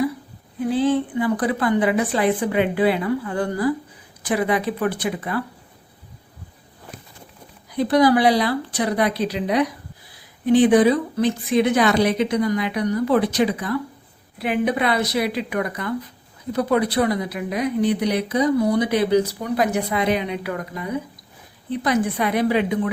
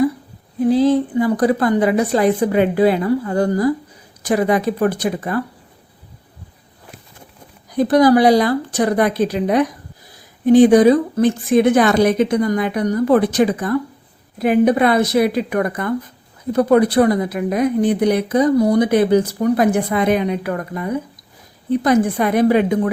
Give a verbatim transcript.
ഇനി നമുക്കൊരു പന്ത്രണ്ട് സ്ലൈസ് ബ്രെഡ് വേണം, അതൊന്ന് ചെറുതാക്കി പൊടിച്ചെടുക്കാം. ഇപ്പോൾ നമ്മളെല്ലാം ചെറുതാക്കിയിട്ടുണ്ട്. ഇനി ഇതൊരു മിക്സിയുടെ ജാറിലേക്ക് ഇട്ട് നന്നായിട്ടൊന്ന് പൊടിച്ചെടുക്കാം. രണ്ട് പ്രാവശ്യമായിട്ട് ഇട്ട് കൊടുക്കാം. ഇപ്പോൾ പൊടിച്ചു കൊണ്ടുവന്നിട്ടുണ്ട്. ഇനി ഇതിലേക്ക് മൂന്ന് ടേബിൾ സ്പൂൺ പഞ്ചസാരയാണ് ഇട്ട് കൊടുക്കുന്നത്. ഈ പഞ്ചസാരയും ബ്രെഡും കൂടി